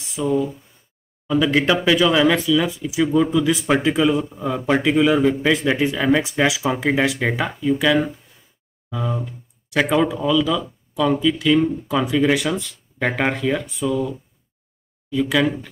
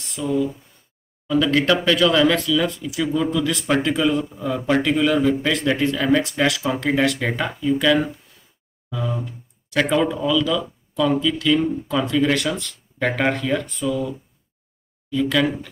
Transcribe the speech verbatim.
So on the GitHub page of M X Linux, if you go to this particular uh, particular web page, that is mx-conky-data, you can uh, check out all the Conky theme configurations that are here. So you can